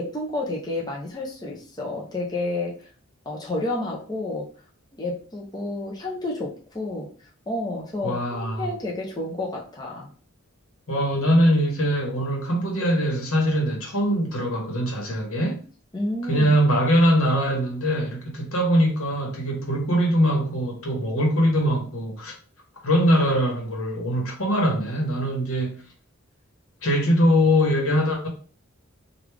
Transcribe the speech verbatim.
예쁜 거 되게 많이 살 수 있어. 되게 어, 저렴하고 예쁘고 향도 좋고 어, 그래서 향해 와, 되게 좋은 것 같아. 와, 나는 이게 오늘 캄보디아에 대해서 사실은 내가 처음 들어봤거든, 자세하게. 음, 그냥 막연한 나라였는데 이렇게 듣다 보니까 되게 볼거리도 많고 또 먹을거리도 많고 그런 나라라는 걸 오늘 처음 알았네. 나는 이제 제주도 얘기하다가